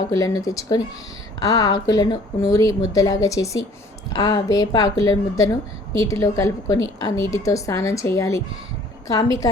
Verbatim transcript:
ఆకులను తెచ్చుకొని ఆ ఆకులను నూరి ముద్దలాగా చేసి ఆ వేప ఆకుల ముద్దను నీటిలో కలుపుకొని ఆ నీటితో స్నానం చేయాలి. కామిక